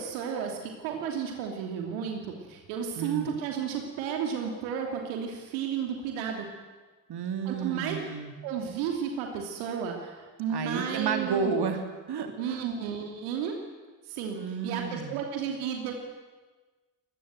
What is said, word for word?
pessoas que, como a gente convive muito, eu sinto que a gente perde um pouco aquele feeling do cuidado. Hum. Quanto mais convive com a pessoa, aí mais... magoa. Uhum. Sim. Hum. E a pessoa que a gente...